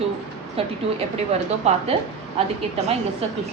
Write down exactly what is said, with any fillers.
two thirty two எப்படி வருதோ பார்த்து அதுக்கேற்ற மாதிரி இங்கே சர்க்கிள்